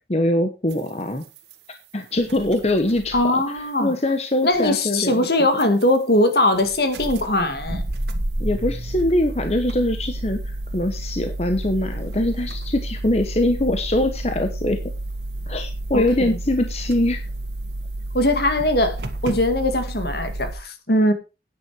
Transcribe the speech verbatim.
有有果啊，之后我有一床，我哦，现在收那你起来是有点岂不是有不舍得。很多古早的限定款？也不是限定款，就是就是之前可能喜欢就买了，但是它是具体有哪些，因为我收起来了，所以我有点 OK，记不清。我觉得它的那个，我觉得那个叫什么来着？嗯。